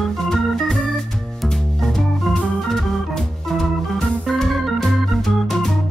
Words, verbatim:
(no speech)